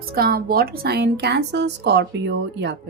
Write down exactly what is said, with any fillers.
आपका water sign cancer, Scorpio या फिर